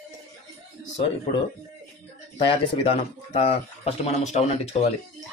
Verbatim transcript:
So ఇప్పుడు తయారు చేసే విధానం. ఫస్ట్ మనం స్టవ్ అంటించుకోవాలి.